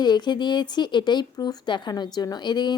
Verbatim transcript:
রেখে দিয়েছি, এটাই প্রুফ দেখানোর জন্য। এদিকে